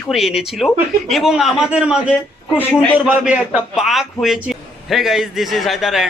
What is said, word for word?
করে এনেছিল এবং আমাদের মাঝে খুব সুন্দরভাবে একটা পাক হয়েছে। Hey guys, this is Haider.